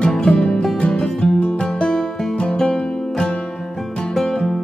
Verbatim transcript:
(no speech)